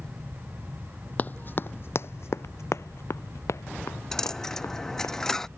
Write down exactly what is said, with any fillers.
(no speech)